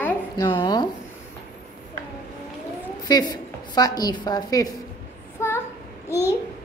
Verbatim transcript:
Five. No. Fifth. Fa, E, fa, fifth. Fa, E,